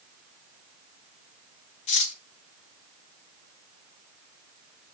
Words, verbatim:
(no speech)